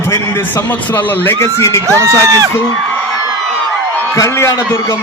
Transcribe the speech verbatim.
ఎనిమిది సంవత్సరాల లెగసీని కొనసాగిస్తూ కళ్యాణదుర్గం